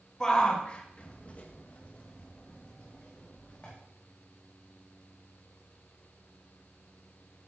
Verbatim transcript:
Fuck!